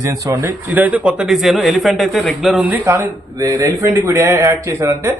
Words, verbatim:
Designs చూడండి. ఇదైతే కొత్త డిజైన్. ఎలిఫెంట్ అయితే రెగ్యులర్ ఉంది, కానీ ఎలిఫెంట్ కి వీడియో యాడ్ చేశారంటే